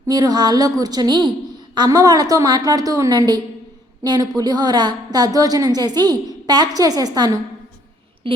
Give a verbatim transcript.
మీరు హాల్లో కూర్చుని అమ్మ వాళ్ళతో మాట్లాడుతూ ఉండండి. నేను పులిహోర దద్దోజనం చేసి ప్యాక్ చేసేస్తాను.